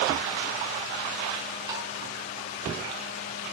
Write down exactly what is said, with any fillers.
(no speech)